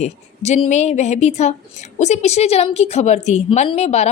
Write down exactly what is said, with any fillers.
जिनमें वह भी था। उसे पिछले जन्म की खबर थी। मन में बारंबार